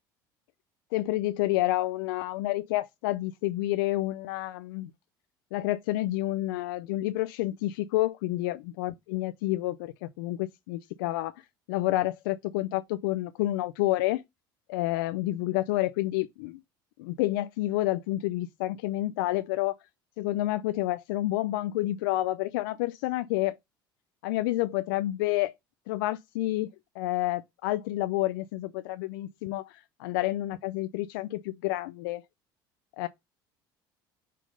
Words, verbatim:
Sempre editoria, era una una richiesta di seguire un mhmm, la creazione di un di un libro scientifico, quindi è un po' impegnativo perché comunque significava lavorare a stretto contatto con con un autore, ehm, un divulgatore, quindi, mhmm, impegnativo dal punto di vista anche mentale, però secondo me poteva essere un buon banco di prova, perché è una persona che a mio avviso potrebbe trovarsi, ehm, altri lavori, nel senso potrebbe benissimo andare in una casa editrice anche più grande. Eh